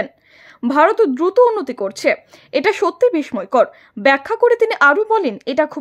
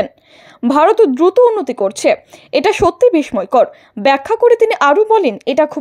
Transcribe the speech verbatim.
ভারত দ্রুত উন্নতি করছে, এটা সত্যি বিস্ময়কর ব্যাখ্যা করে তিনি আরও বলেন, এটা খুব